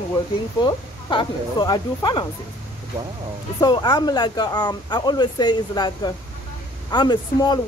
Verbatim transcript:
Working for partners, okay. So I do finances. Wow. So I'm like, a, um, I always say it's like, a, I'm a small